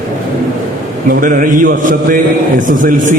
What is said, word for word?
നമ്മുടെ ഈ വർഷത്തെ എസ് എസ് എൽ സി